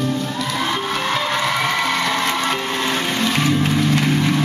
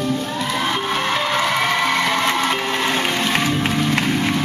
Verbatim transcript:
(no speech)